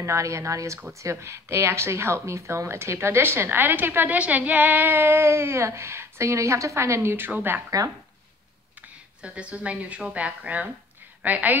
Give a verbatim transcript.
Nadia, Nadia's cool too. They actually helped me film a taped audition. I had a taped audition, yay! So, you know, you have to find a neutral background. So this was my neutral background, right? I